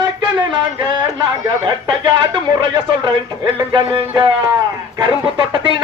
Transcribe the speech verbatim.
நாங்க நாங்க வேட்டையாடு முறைய சொல்றேன் கேளுங்க நீங்க கரும்பு தோட்டத்தில்